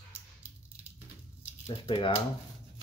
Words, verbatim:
despegado.